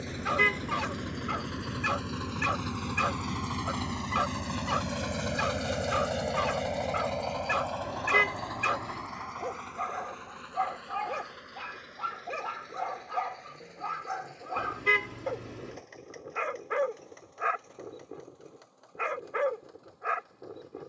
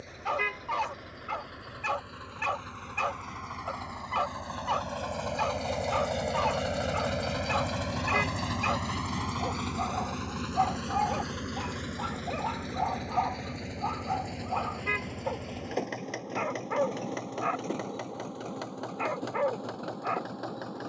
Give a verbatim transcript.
(no speech)